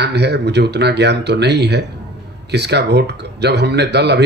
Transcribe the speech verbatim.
है, मुझे उतना ज्ञान तो नहीं है किसका वोट, जब हमने दल अभी